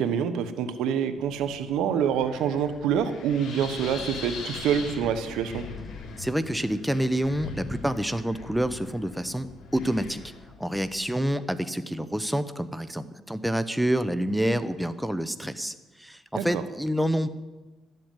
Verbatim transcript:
Caméléons peuvent contrôler consciencieusement leur euh, changement de couleur ou bien cela se fait tout seul selon la situation? C'est vrai que chez les caméléons, la plupart des changements de couleur se font de façon automatique, en réaction avec ce qu'ils ressentent, comme par exemple la température, la lumière ou bien encore le stress. En fait, D'accord. ils n'en ont